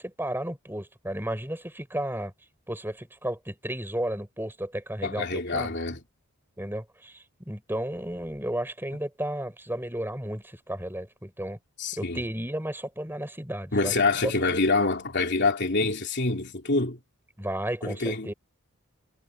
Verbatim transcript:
você parar no posto, cara. Imagina você ficar. Pô, você vai ficar o quê? Três horas no posto até Pra carregar o teu carregar, carro, né? entendeu? Então, eu acho que ainda tá. Precisa melhorar muito esses carros elétricos. Então, eu Sim. teria, mas só pra andar na cidade. Mas você Vai, acha só- que vai virar uma, vai virar a tendência, assim, do futuro? vai, Porque com tem, certeza.